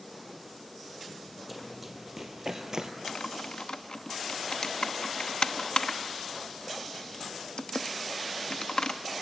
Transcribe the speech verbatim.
(no speech)